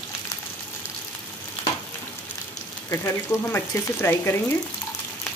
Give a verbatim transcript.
कटहल को हम अच्छे से फ्राई करेंगे।